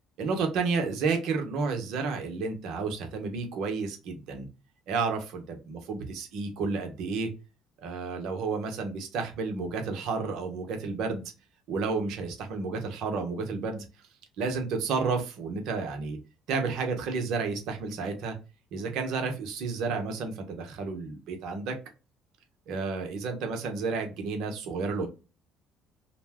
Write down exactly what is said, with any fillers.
النقطة التانية، ذاكر نوع الزرع اللي أنت عاوز تهتم بيه كويس جدًا، اعرف أنت المفروض بتسقيه كل قد إيه، آآ لو هو مثلًا بيستحمل موجات الحر أو موجات البرد، ولو مش هيستحمل موجات الحر أو موجات البرد، لازم تتصرّف وإن أنت يعني تعمل حاجة تخلّي الزرع يستحمل ساعتها، إذا كان زرع في قصيص زرع مثلًا فأنت دخّله البيت عندك، آآ إذا أنت مثلًا زارع الجنينة الصغيرة اللي